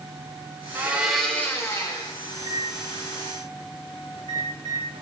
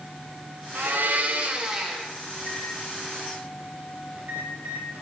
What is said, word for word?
(no speech)